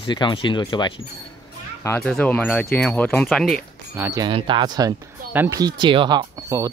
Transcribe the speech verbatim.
是看星座九百星。然后这是我们的今天活动专列，然后今天搭乘蓝皮九号活动。